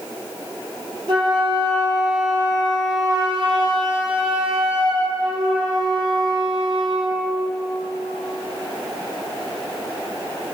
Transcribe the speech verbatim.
(no speech)